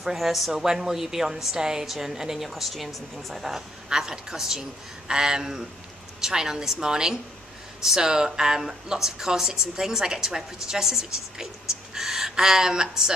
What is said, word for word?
rehearsal? When will you be on the stage and, and in your costumes and things like that? I've had a costume um, trying on this morning, so um, lots of corsets and things. I get to wear pretty dresses, which is great. Um, so